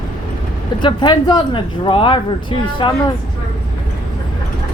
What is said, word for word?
It depends on the driver too. Some of